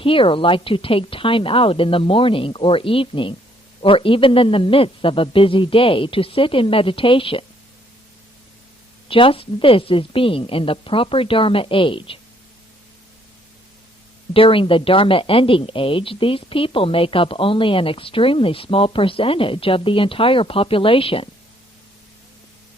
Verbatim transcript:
here like to take time out in the morning or evening, or even in the midst of a busy day to sit in meditation. Just this is being in the proper Dharma age. During the Dharma ending age, these people make up only an extremely small percentage of the entire population.